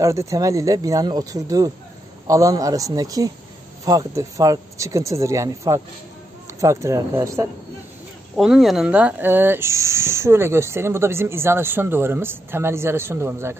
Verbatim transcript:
ardı temel ile binanın oturduğu alan arasındaki farktır, fark çıkıntıdır yani fark farktır arkadaşlar. Onun yanında e, şöyle göstereyim. Bu da bizim izolasyon duvarımız. Temel izolasyon duvarımız arkadaşlar.